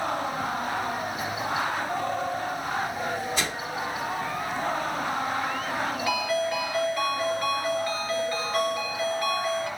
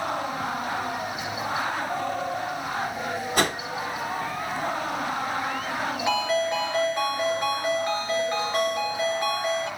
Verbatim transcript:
(no speech)